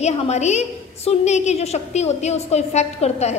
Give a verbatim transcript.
ये हमारी सुनने की जो शक्ति होती है उसको इफेक्ट करता है।